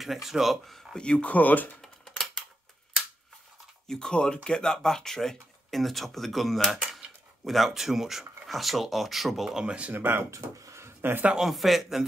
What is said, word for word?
connected up, but you could, you could get that battery in the top of the gun there without too much hassle or trouble or messing about. Now, if that one fit, then